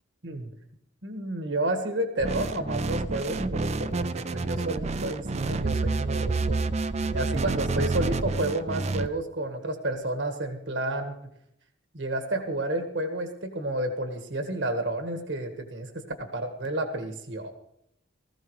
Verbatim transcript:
Mm, mm, Yo así de terror, nomás los juegos en grupo, porque pues yo soy más tradicional, yo soy introvertido. Y así cuando estoy solito juego más juegos con otras personas en plan, llegaste a jugar el juego este como de policías y ladrones que te tienes que escapar de la prisión.